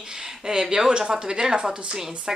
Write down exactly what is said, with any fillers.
eh, vi avevo già fatto vedere la foto su Instagram.